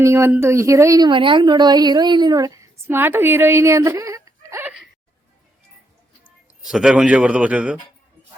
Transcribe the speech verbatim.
ನೀವೊಂದು ಹೀರೋಯಿನಿ ಮನ್ಯಾಗ ನೋಡುವ ಹೀರೋಯಿನಿ ನೋಡ ಸ್ಮಾರ್ಟ್ ಹೀರೋಯಿನಿ ಅಂದ್ರೆ ಸದ್ಯ ಹುಂಜೆ ಬರ್ದು ಬರ್ತದ